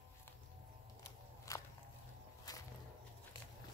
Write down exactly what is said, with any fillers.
(no speech)